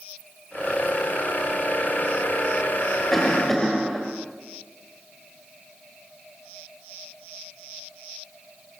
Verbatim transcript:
(no speech)